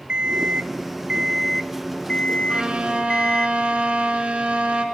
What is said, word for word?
(no speech)